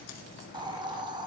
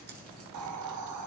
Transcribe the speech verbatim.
(no speech)